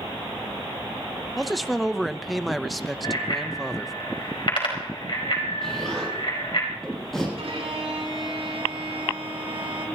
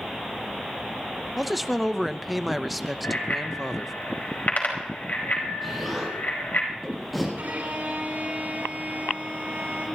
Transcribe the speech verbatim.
I'll just run over and pay my respects to grandfather.